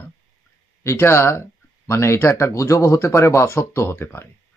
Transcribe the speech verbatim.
এটা মানে এটা একটা গুজবও হতে পারে বা সত্য হতে পারে।